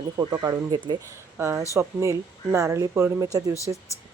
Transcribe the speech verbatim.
आणि फोटो काढून घेतले. स्वप्नील नारळी पौर्णिमेच्या दिवशीच